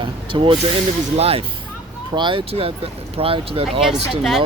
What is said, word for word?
towards the end of his life. Prior to that, prior to that artist,